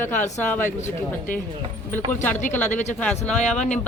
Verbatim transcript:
ਖਾਲਸਾ ਵਾਹਿਗੁਰੂ ਜੀ ਕੀ ਫਤਿਹ। ਬਿਲਕੁਲ ਚੜ੍ਹਦੀ ਕਲਾ ਦੇ ਵਿੱਚ ਫੈਸਲਾ ਹੋਇਆ ਵਾ।